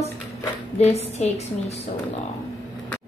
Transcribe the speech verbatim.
This takes me so long.